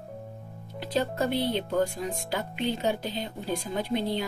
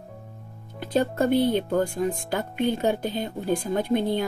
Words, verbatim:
जब कभी ये पर्सन स्टक फील करते हैं, उन्हें समझ में नहीं